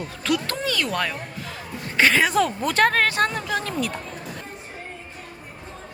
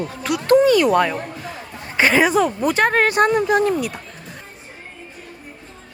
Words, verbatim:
두통이 와요. 그래서 모자를 사는 편입니다.